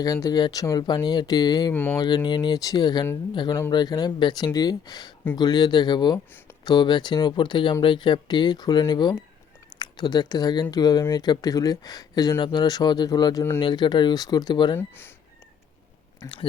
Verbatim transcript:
এখান থেকে একশো এম এল পানি এটি মগে নিয়ে নিয়েছি। এখান এখন আমরা এখানে ভ্যাকসিনটি গুলিয়ে দেখাবো। তো ভ্যাকসিনের উপর থেকে আমরা এই ক্যাপটি খুলে নিব। তো দেখতে থাকেন কীভাবে আমি এই ক্যাপটি খুলি। এই জন্য আপনারা সহজে খোলার জন্য নেল কাটার ইউজ করতে পারেন।